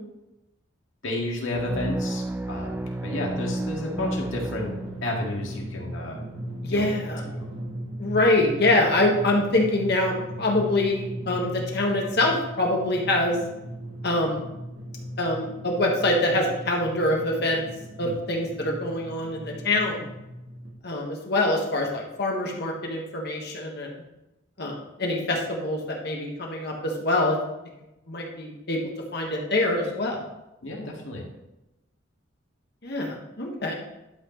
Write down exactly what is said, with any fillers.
They usually have events, um, but yeah, there's there's a bunch of different avenues you can, uh, go Yeah. to. Right, yeah, I'm I'm thinking now probably, um, the town itself probably has, um um, a website that has a calendar of events of things that are going on in the town, um, as well as far as, like, farmers market information and, um, any festivals that may be coming up as well, it it might be able to find it there as well. Yeah, definitely. Yeah, okay.